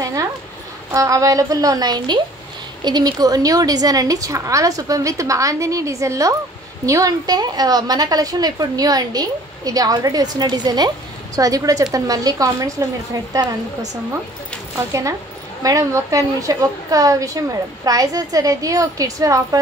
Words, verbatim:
అయినా అవైలబుల్లో ఉన్నాయండి. ఇది మీకు న్యూ డిజైన్ అండి, చాలా సూపర్ విత్ బాందిని డిజైన్లో. న్యూ అంటే మన కలెక్షన్లో ఇప్పుడు న్యూ అండి, ఇది ఆల్రెడీ వచ్చిన డిజైనే. సో అది కూడా చెప్తాను, మళ్ళీ కామెంట్స్లో మీరు పెడతారు అందుకోసము, ఓకేనా మేడం. ఒక్క నిమిషం ఒక్క విషయం మేడం, ప్రైజెస్ అనేది కిడ్స్ వేర్ ఆఫర్